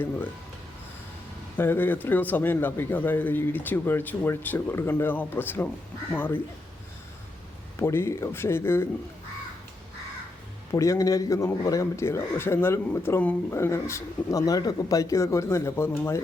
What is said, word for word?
അതായത് എത്രയോ സമയം ലാഭിക്കും. അതായത് ഇടിച്ച് കുഴച്ച് കുഴച്ച് കൊടുക്കേണ്ട ആ പ്രശ്നം മാറി. പൊടി പക്ഷേ ഇത് പൊടി എങ്ങനെയായിരിക്കും നമുക്ക് പറയാൻ പറ്റില്ല. പക്ഷേ എന്നാലും ഇത്രയും നന്നായിട്ടൊക്കെ പൈക്കിയതൊക്കെ വരുന്നില്ല. അപ്പോൾ നന്നായി